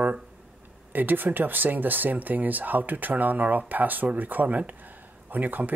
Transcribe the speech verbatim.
Or a different way of saying the same thing is how to turn on or off password requirement on your computer.